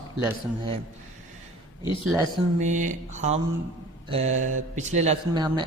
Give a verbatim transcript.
Lesson है। इस lesson में हम पिछले लेसन में हमने